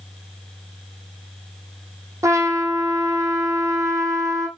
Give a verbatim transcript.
(no speech)